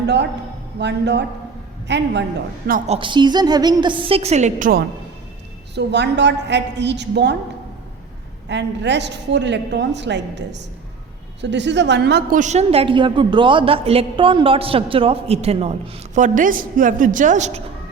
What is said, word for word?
dot, one dot and one dot. Now oxygen having the six electron, so one dot at each bond and rest four electrons like this. So this is a one mark question that you have to draw the electron dot structure of ethanol. For this you have to just